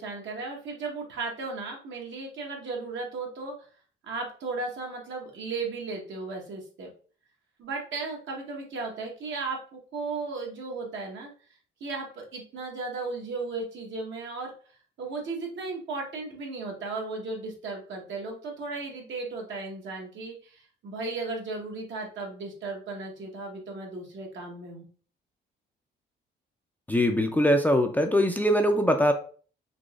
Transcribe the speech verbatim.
जानकार है। और फिर जब उठाते हो ना आप, मेनली है कि अगर ज़रूरत हो तो आप थोड़ा-सा मतलब ले भी लेते हो वैसे स्टेप। बट कभी-कभी क्या होता है कि आपको जो होता है ना कि आप इतना ज़्यादा उलझे हुए चीज़ें में, और वो चीज़ इतना इम्पोर्टेंट भी नहीं होता है, और वो जो डिस्टर्ब करते हैं लोग, तो थोड़ा इरिटेट होता है इंसान कि भाई अगर ज़रूरी था तब डिस्टर्ब करना चाहिए था, अभी तो मैं दूसरे काम में हूँ। जी, बिल्कुल ऐसा होता है, तो इसलिए मैंने उनको बता